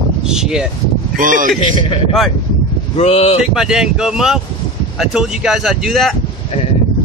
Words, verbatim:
Shit. Bugs. Alright. Bro. Take my dang gum out. I told you guys I'd do that.